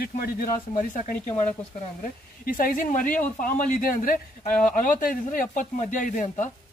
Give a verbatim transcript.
treat ಮಾಡಿದ್ದೀರಾ ಮರಿ ಸಾಕಾಣಿಕೆ ಮಾಡೋಕ್ಕೋಸ್ಕರ ಅಂದ್ರೆ ಈ ಸೈಜಿನ ಮರಿ ಅವ್ರ ಫಾರ್ಮ್ ಅಲ್ಲಿ ಇದೆ ಅಂದ್ರೆ ಅರವತ್ತೈದರಿಂದ ಎಪ್ಪತ್ತು ಮಧ್ಯ ಇದೆ ಅಂತ